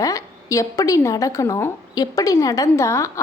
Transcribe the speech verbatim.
எப்படி நடக்கணும், எப்படி நடந்தால்